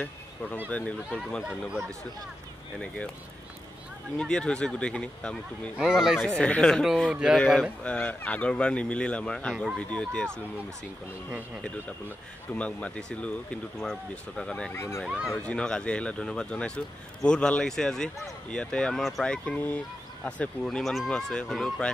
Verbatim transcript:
প্ৰথমতে নীলোৎপল তোমাক ধন্যবাদ দিছো এনেকে ইমিডিয়েট হৈছে গুটেখিনি কাম তুমি মোৰ ভাল লাগিছে ইনভিটেশনটো দিয়া কাৰণে আগৰবাৰ নিমিলিল আমাৰ আগৰ ভিডিও এতিয়া আছিল মোৰ মিসিং কোনে হেতুত আপোনা তোমাক মাতিছিলো কিন্তু তোমাৰ ব্যস্ততাৰ কাৰণে আহিব নোৱাৰিলা আৰু জিনক আজি আহিলা ধন্যবাদ জনাইছো বহুত ভাল লাগিছে আজি ইয়াতে আমাৰ প্ৰায়খিনি আছে পুৰণি মানুহ আছে হলেও প্ৰায়